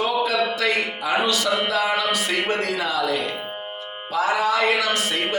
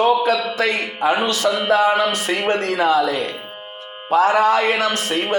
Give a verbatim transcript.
ஸ்லோகத்தை அனுசந்தானம் செய்வதினாலே, பாராயணம் செய்வ